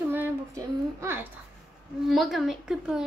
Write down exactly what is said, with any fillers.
Semana porque... Ah, tá. Uma gamay.